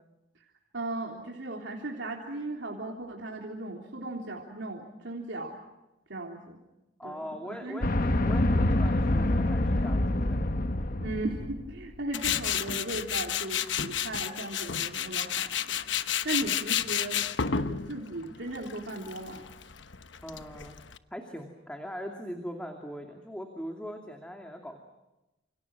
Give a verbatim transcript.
嗯，就是有韩式炸鸡，还有包括它的这个这种速冻饺，那种蒸饺这样子。对，哦，我也我也挺我也挺喜欢吃韩式炸鸡的。嗯，但是这种的味道就不太像是我们说的好。那你平时就是自己真正做饭多吗？嗯，还行，感觉还是自己做饭多一点。就我比如说简单一点的搞